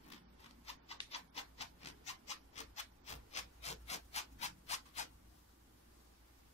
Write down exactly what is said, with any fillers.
(no speech)